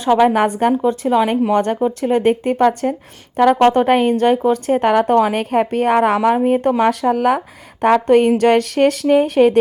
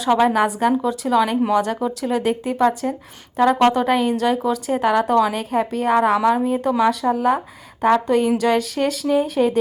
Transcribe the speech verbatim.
সবাই নাচ গান করছিল, অনেক মজা করছিল, দেখতেই পাচ্ছেন তারা কতটা এনজয় করছে, তারা তো অনেক হ্যাপি। আর আমার মেয়ে তো মাশাআল্লাহ, তার তো এনজয়ের শেষ নেই। সেই